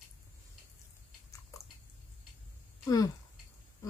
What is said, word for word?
Mm.